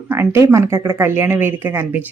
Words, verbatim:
అంటే మనకి అక్కడ కళ్యాణ వేదిక కనిపించింది.